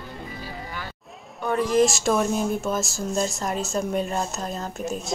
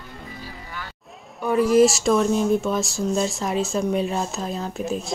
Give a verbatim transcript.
और ये स्टोर में भी बहुत सुंदर साड़ी सब मिल रहा था। यहाँ पे देखिए।